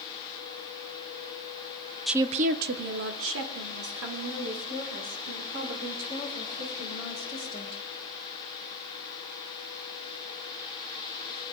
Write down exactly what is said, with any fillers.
She appeared to be a large ship and was coming nearly toward us, being probably twelve or fifteen miles distant.